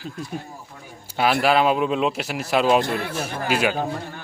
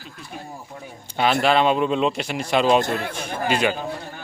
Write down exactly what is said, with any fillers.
આ અંધારામાં બરોબર લોકેશન સારું આવતું રિઝલ્ટ.